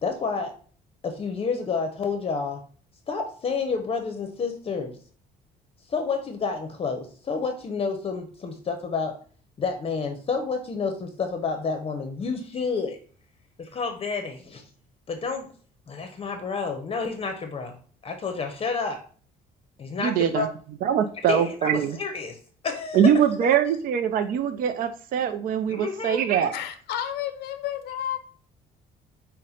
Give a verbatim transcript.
That's why a few years ago I told y'all, stop saying your brothers and sisters. So what you've gotten close. So what you know some, some stuff about that man. So what you know some stuff about that woman. You should. It's called vetting. But don't, well, that's my bro. No, he's not your bro. I told y'all, shut up. He's not you your did. bro. That was so I funny. I was serious. And you were very serious. Like, you would get upset when we would say that.